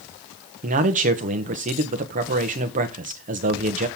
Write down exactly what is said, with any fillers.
He nodded cheerfully and proceeded with the preparation of breakfast, as though he had just